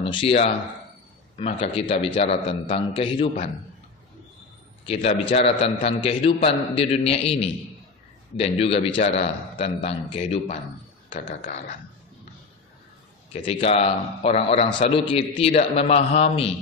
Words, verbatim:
manusia, maka kita bicara tentang kehidupan. Kita bicara tentang kehidupan di dunia ini dan juga bicara tentang kehidupan kekekalan. Ketika orang-orang Saduki tidak memahami